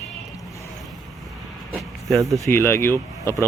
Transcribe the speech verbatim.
ਤੇ ਤਹਿਸੀਲ ਆ ਗਈ ਉਹ ਆਪਣਾ